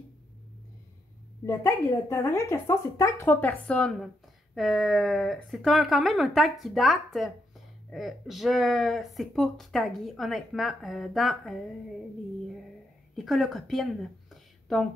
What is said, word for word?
Le tag, la dernière question, c'est tag trois personnes. Euh, c'est quand même un tag qui date. Euh, je sais pas qui taguer, honnêtement, euh, dans euh, les, euh, les colocopines. Donc,